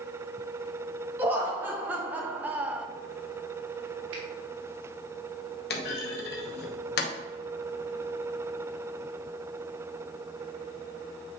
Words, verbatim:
(no speech)